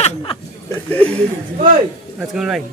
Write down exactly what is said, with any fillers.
Let's go right.